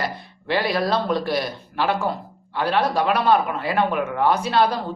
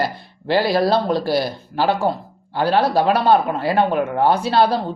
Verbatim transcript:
வேலைகள்லாம் உங்களுக்கு நடக்கும். அதனால கவனமாக இருக்கணும். ஏன்னா உங்களோட ராசிநாதன்